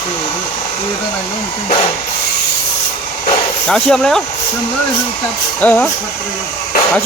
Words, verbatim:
เอาเชื่อมแล้วเชื่อมเลยครับเออ